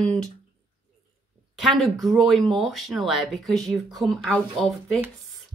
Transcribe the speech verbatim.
and kind of grow emotionally because you've come out of this.